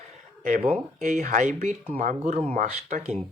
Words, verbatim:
এবং এই হাইব্রিড মাগুর মাছটা কিন্তু